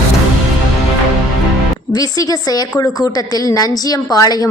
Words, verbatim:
விசிக செயற்குழு கூட்டத்தில் நஞ்சியம்பாளையம்